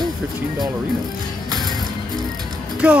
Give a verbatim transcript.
fifteen dollar Reno. Go!